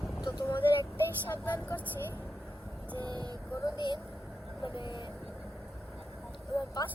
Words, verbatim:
তো তোমাদের একটাই সাবধান করছি যে কোনোদিন মানে তোমার পাশ